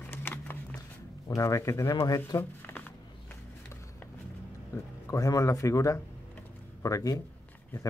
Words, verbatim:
Una vez que tenemos esto, cogemos la figura por aquí y hacemos